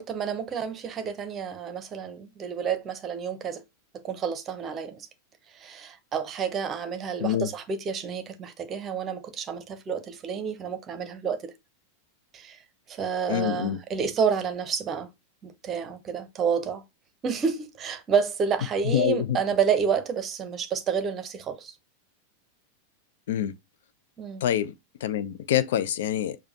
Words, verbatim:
طب ما أنا ممكن أعمل فيه حاجة تانية مثلًا للولاد مثلًا يوم كذا، أكون خلّصتها من عليَّ مثلًا، أو حاجة أعملها لواحدة إمم. صاحبتي عشان هي كانت محتاجاها وأنا ما كنتش عملتها في الوقت الفلاني، فأنا ممكن أعملها في الوقت ده. إمم، إمم. فالإيثار على النفس بقى وبتاع وكده، التواضع. بس لأ حقيقي أنا بالاقي وقت بس مش باستغلّه لنفسي خالص. إمم. إمم. طيب تمام، كده كويس، يعني